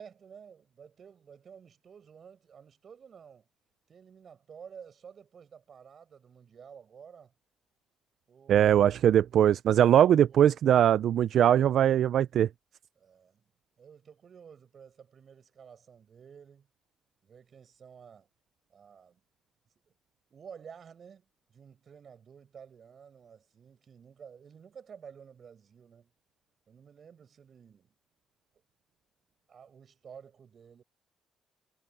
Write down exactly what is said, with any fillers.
Certo, né? Vai ter, vai ter um amistoso antes. Amistoso não. Tem eliminatória é só depois da parada do Mundial agora. É, eu O, acho que é depois. Mas é logo depois que da, do Mundial já vai, já vai ter. eu estou curioso para essa primeira escalação dele, ver quem são a, a- o olhar, né, de um treinador italiano, assim, que nunca, ele nunca trabalhou no Brasil, né? Eu não me lembro se ele, a- o histórico dele.